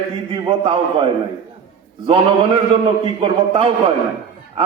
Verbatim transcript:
কি দিব তাও কয় নাই, জনগণের জন্য কি করব তাও কয় নাই।